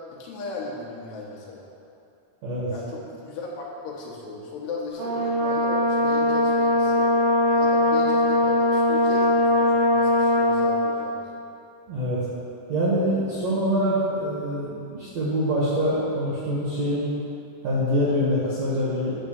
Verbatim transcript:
Kim hayal ediyor dünyayı mesela? Evet. Yani çok güzel farklı bakış açısı olmuş. O biraz da işte evet. Yani son olarak işte bu başta konuştuğumuz şeyin yani diğer yönde kısaca bir